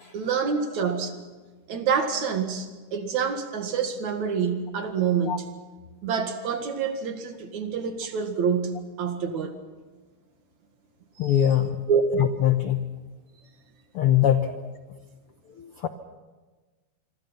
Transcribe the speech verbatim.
learning stops. In that sense, exams assess memory at a moment, but contribute little to intellectual growth afterward. Yeah, exactly. And that